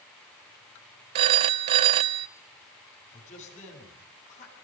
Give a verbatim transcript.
Just then, crack.